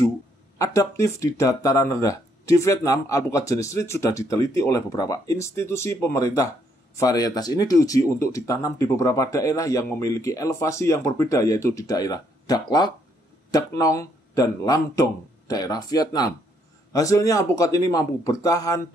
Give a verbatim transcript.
adaptif di dataran rendah. Di Vietnam, alpukat jenis reed sudah diteliti oleh beberapa institusi pemerintah. Varietas ini diuji untuk ditanam di beberapa daerah yang memiliki elevasi yang berbeda, yaitu di daerah Dak Lak, Dak Nong, dan Lam Dong, daerah Vietnam. Hasilnya alpukat ini mampu bertahan